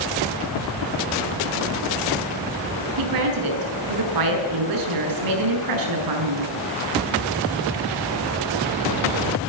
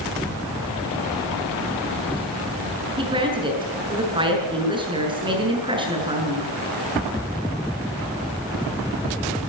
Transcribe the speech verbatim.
He granted it, for the quiet English nurse made an impression upon him.